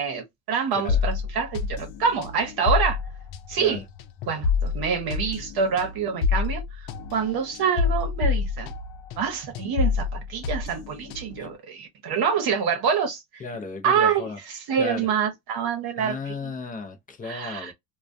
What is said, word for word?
eh, Fran, vamos claro. para su casa. Y yo, ¿cómo? ¿A esta hora? Sí. Claro. Bueno, entonces me, me visto rápido, me cambio. Cuando salgo me dicen, ¿vas a ir en zapatillas al boliche? Y yo, eh, pero no vamos a ir a jugar bolos. Claro, ¿de qué Ay, se claro. mataban de la risa. Ah, claro.